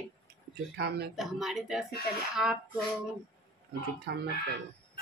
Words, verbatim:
झूठा मत तो हमारी तरफ से चलिए। आपको झूठा मत करो।